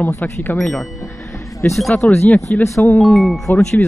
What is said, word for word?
Vou mostrar que fica melhor. Esse tratorzinho aqui, eles são, foram utilizados